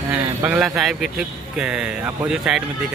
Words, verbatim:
बंगला साहिब के ठीक opposite side में दिख